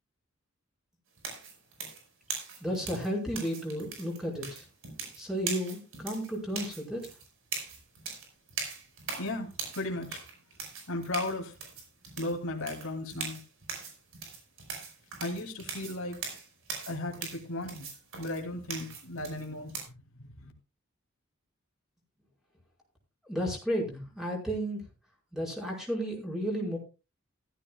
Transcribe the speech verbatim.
That's a healthy way to look at it. So you come to terms with it. Yeah, pretty much. I'm proud of both my backgrounds now. I used to feel like I had to pick one, but I don't think that anymore. That's great. I think that's actually really mo-